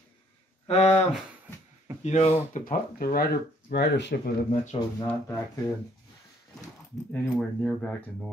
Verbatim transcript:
Uh, you know, the the rider ridership of the Metro is not back to anywhere near back to normal.